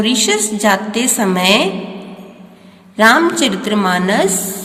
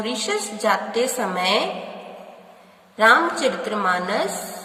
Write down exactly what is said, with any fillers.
Mauritius जाते समय रामचरितमानस